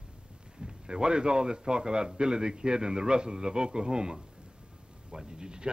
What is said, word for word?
Say, what is all this talk about Billy the Kid and the rustlers of Oklahoma? Why, did you tell